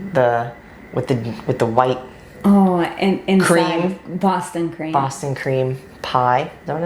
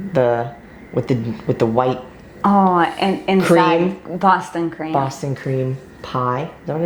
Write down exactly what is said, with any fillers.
the with the with the white oh and inside cream Boston cream Boston cream pie. Is that what